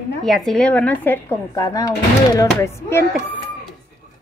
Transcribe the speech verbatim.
Y así le van a hacer con cada uno de los recipientes.